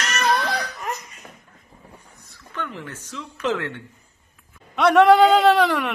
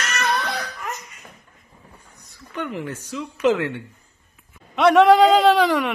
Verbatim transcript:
Super, super ini. Ah, no, no, no, no, no, no, no.